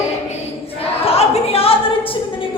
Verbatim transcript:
కాకిని ఆదరించింది నీకు